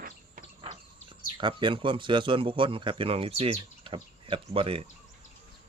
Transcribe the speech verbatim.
ครับเป็นความเชื่อส่วนบุคคลครับพี่น้องอีซี่ครับแอดบ่ได้